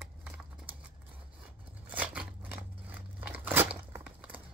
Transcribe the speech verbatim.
(no speech)